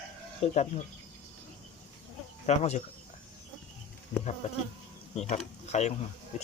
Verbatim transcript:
คือกันครับถ้าเขาจะนี่ครับกะทินี่ครับไข่ของวิ